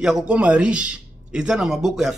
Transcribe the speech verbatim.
ya kokoma riche eza na maboko ya